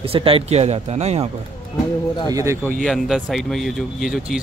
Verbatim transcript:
इसे टाइट किया जाता है ना यहाँ पर। हाँ, ये हो रहा है। ये देखो, ये अंदर साइड में ये जो ये जो चीज़